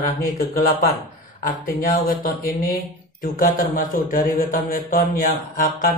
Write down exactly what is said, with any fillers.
menerangi kegelapan. Artinya weton ini juga termasuk dari weton-weton yang akan